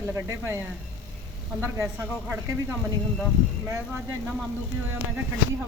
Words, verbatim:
ਕੱਢੇ ਪਏ ਆ ਅੰਦਰ, ਗੈਸਾਂ ਕੋਲ ਖੜ ਕੇ ਵੀ ਕੰਮ ਨਹੀਂ ਹੁੰਦਾ। ਮੈਂ ਤਾਂ ਅੱਜ ਇੰਨਾ ਮਨ ਦੁਖੀ ਹੋਇਆ, ਮੈਂ ਕਿਹਾ ਠੰਡੀ ਹਵਾ